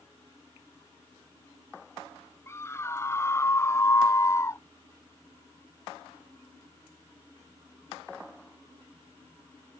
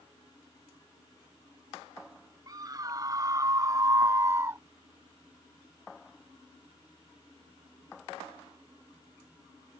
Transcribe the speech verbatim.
(no speech)